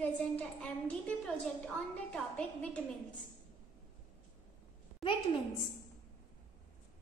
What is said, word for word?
present a M D P project on the topic vitamins. Vitamins.